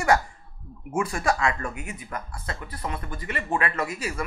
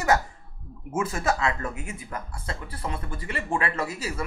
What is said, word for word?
good सहित art लगे जी आशा कर समस्त बुझीगले गुड आर्ट लगे एग्जाम